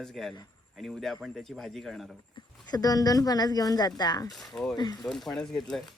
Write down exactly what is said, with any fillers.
घ्यायला आणि उद्या आपण त्याची भाजी करणार आहोत. दोन दोन फणस घेऊन जाता. होय, दोन फणस घेतलंय.